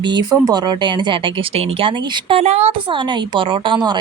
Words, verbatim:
ബീഫും പൊറോട്ടയാണ് ചേട്ടയ്ക്ക് ഇഷ്ടം. എനിക്കാണെങ്കിൽ ഇഷ്ടമല്ലാത്ത സാധനമാണ് ഈ പൊറോട്ട എന്ന് പറയുന്നത്.